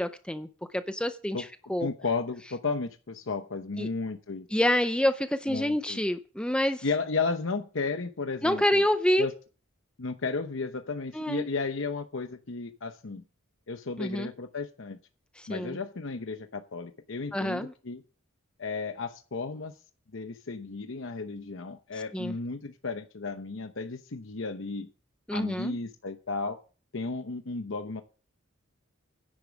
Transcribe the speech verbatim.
que tem, porque a pessoa se Co identificou. concordo totalmente com o pessoal, faz E muito isso, e aí eu fico assim: muito isso. "Gente, E mas" ela e elas não querem, por Não querem exemplo, eu ouvir. não querem ouvir, exatamente. E É. e aí é uma coisa que, assim, eu sou da igreja Uhum. protestante, mas eu Sim. já fui numa igreja católica. Eu entendo Aham. que, eh, as formas deles seguirem a religião é Sim. muito diferente da minha, até de seguir ali a Uhum. missa e tal. Tem um um um dogma